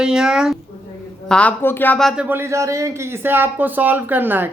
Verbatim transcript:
हैं आपको क्या बातें बोली जा रही हैं कि इसे आपको सॉल्व करना है।